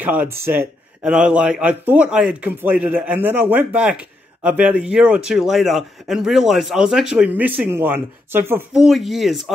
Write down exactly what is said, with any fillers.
card set, and I like I thought I had completed it, and then I went back about a year or two later and realized I was actually missing one. So for four years,